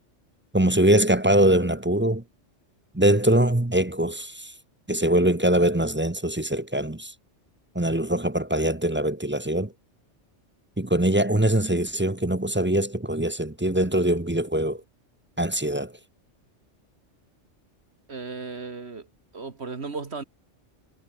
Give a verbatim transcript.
como si hubiera escapado de un apuro. Dentro, ecos que se vuelven cada vez más densos y cercanos, una luz roja parpadeante en la ventilación, y con ella una sensación que no sabías que podías sentir dentro de un videojuego: ansiedad. Eh, oh, por Dios, no me gusta.